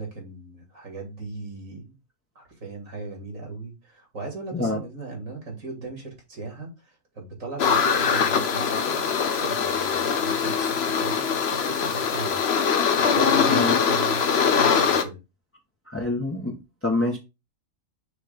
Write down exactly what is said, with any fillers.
لكن الحاجات دي حرفيًا حاجة جميلة أوي، وعايز أقول لك بس إن آه. أنا إن أنا كان في قدّامي شركة سياحة كانت بتطلّع رحلات كده للمحافظات ال المحافظات الصعيدية آآ إمم. بتبقى بتبقى ببلاش وكده. حلو، طب ماشي.